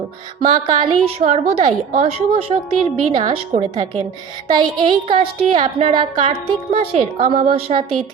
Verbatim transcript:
মা কালী সর্বদাই অশুভ শক্তির বিনাশ করে থাকেন। তাই এই কাজটি আপনারা কার্তিক মাসের অমাবস্যা তিথি